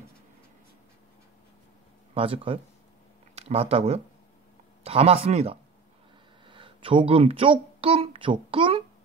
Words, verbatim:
맞을까요? 맞다고요? 다 맞습니다. 조금, 조금, 조금